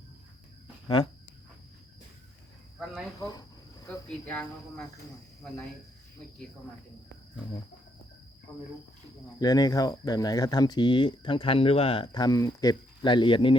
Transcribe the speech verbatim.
ฮะวันไหนเขาก็กรีดยางเขาก็มาขึ้นมาวันไหนไม่กรีดก็มาเต็มก็ไม่รู้คิดยังไงแล้วนี่เขาแบบไหนเขาทำสีทั้งคันหรือว่าทำเก็บรายละเอียดนิด